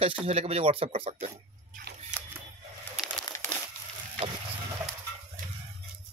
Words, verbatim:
का स्क्रीनशॉट लेकर मुझे व्हाट्सएप कर सकते हैं।